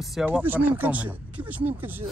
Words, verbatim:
كيفاش ما يمكنش كيفاش ما يمكنش